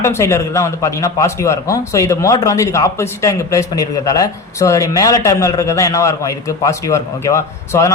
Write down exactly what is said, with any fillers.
Bottom சைடில் இருக்கிறதா வந்து பார்த்தீங்கன்னா பாசிட்டிவாக இருக்கும். ஸோ இது மோட்டர் வந்து இதுக்கு ஆப்போசிட்டாக இங்கே ப்ளேஸ் பண்ணியிருக்கிறதால ஸோ அதோடைய மேலே டெர்மினல் இருக்கிறதா என்னவாக இருக்கும், இதுக்கு பாசிட்டிவாக இருக்கும். ஓகேவா? ஸோ அதனால்